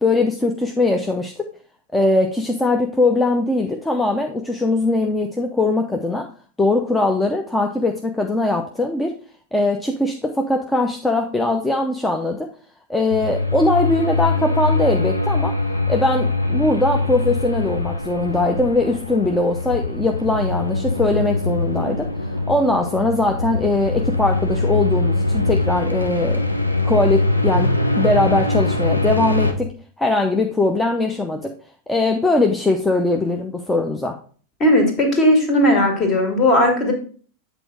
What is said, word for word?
böyle bir sürtüşme yaşamıştık. E, kişisel bir problem değildi. Tamamen uçuşumuzun emniyetini korumak adına, doğru kuralları takip etmek adına yaptığım bir e, çıkıştı. Fakat karşı taraf biraz yanlış anladı. E, olay büyümeden kapandı elbette ama e, ben burada profesyonel olmak zorundaydım ve üstün bile olsa yapılan yanlışı söylemek zorundaydım. Ondan sonra zaten e, ekip arkadaşı olduğumuz için tekrar e, koalit yani beraber çalışmaya devam ettik. Herhangi bir problem yaşamadık. E, böyle bir şey söyleyebilirim bu sorunuza. Evet, peki şunu merak ediyorum. Bu arkada